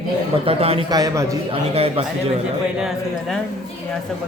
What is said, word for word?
बटाटा आणि काय भाजी आणि काय बाकी जेवण? पहिले असं झालं असं